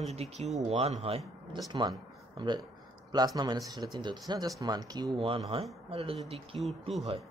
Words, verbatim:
যদি Q one হয় just মান, আমরা প্লাস না মাইনাস সেটা চিন্তা করতেছি না, জাস্ট মান কিউ ওয়ান হয়, আর এটা যদি কিউ টু হয়